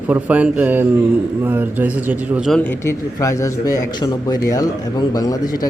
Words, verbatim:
four point রয়েছে যেটির ওজন, এটির প্রাইস আসবে একশো নব্বই রিয়াল এবং বাংলাদেশি টাকা